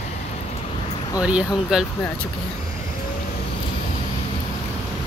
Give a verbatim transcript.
और ये हम गल्फ में आ चुके हैं।